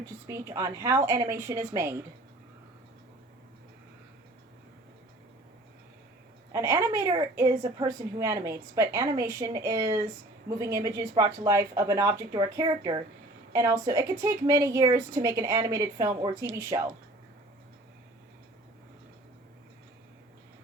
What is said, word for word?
to speech on how animation is made. An animator is a person who animates, but animation is moving images brought to life of an object or a character, and also it could take many years to make an animated film or T V show.